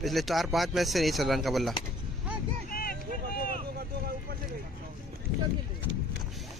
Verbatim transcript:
पिछले चार पांच मैच से नहीं चल रहा इनका बल्ला।